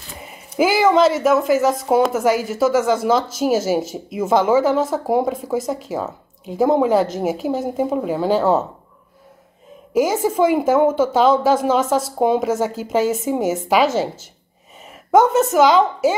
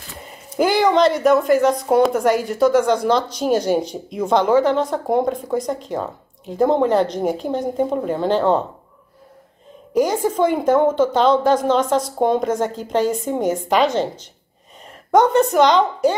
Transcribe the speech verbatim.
E o maridão fez as contas aí de todas as notinhas, gente. E o valor da nossa compra ficou isso aqui, ó. Ele deu uma olhadinha aqui, mas não tem problema, né? Ó. Esse foi, então, o total das nossas compras aqui para esse mês, tá, gente? Bom, pessoal, eu...